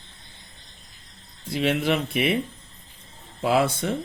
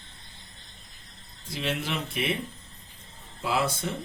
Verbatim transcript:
त्रिवेंद्रम के पास